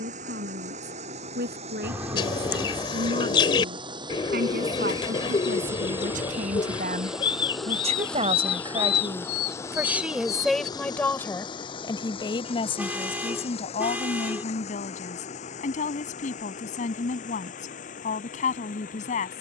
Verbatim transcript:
prominence, with great graces and luxury, and dislike of publicity which came to them. Two thousand, cried he, for she has saved my daughter. And he bade messengers hasten to all the neighboring villages, and tell his people to send him at once all the cattle he possessed,